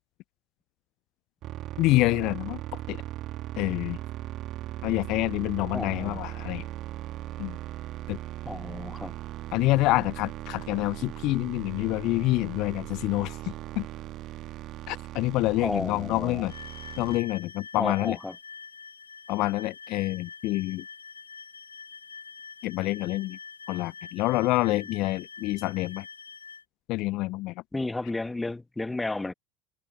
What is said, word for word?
ดีอะไรขนาดนั้นวะปกติอะเออเราอยากให้อันนี้เป็นนอร์ม อ๋ a ลไนมากกว่าออะไรอย่างเงี้ยอืมแต่อ๋อครับอันนี้ก็อาจจะขัดขัดกับแนวคิดพี่นิดนึงอย่างที่ว่าพี่พี่เห็นด้วยกับเจสซิโนอันนี้คนละเรื่ออ๋องกันนอกนอกเรื่องหน่อยนอกเรื่องหน่อยแต่ก็ปอ๋อระมาณนั้นแหละครับประมาณนั้นแหละเออคือเก็บมาเล่นกับเรื่องนี้คนละกันแล้วเราแล้วเราเลยมีอะไรมีสัตว์เลี้ยงไหมได้เลี้ยงอะไรบ้างไหมครับมีครับเลี้ยงเลี้ยงเลี้ยงแมวเหมือน